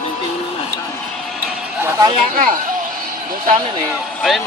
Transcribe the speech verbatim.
Mataya ka. Doon sa amin eh. Ayun.